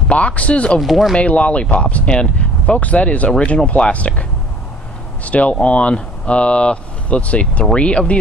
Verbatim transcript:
boxes of gourmet lollipops. And folks, that is original plastic. Still on, uh, let's see, three of these